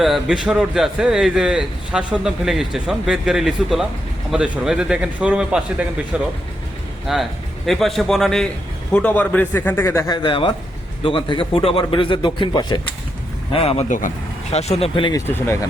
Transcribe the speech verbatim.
বিশ্ব রোড যে আছে, এই যে শাসনদম ফিলিং স্টেশন, বেদগাড়ি লিচুতলা আমাদের শোরুম। এই যে দেখেন শোরুমের পাশে দেখেন বিশ্ব রোড, হ্যাঁ এই পাশে বনানী ফুট ওভার ব্রিজ, এখান থেকে দেখা যায় আমার দোকান থেকে ফুট ওভার ব্রিজের দক্ষিণ পাশে, হ্যাঁ আমার দোকান শাসনদম ফিলিং স্টেশন এখানে।